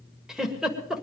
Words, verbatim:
(no speech)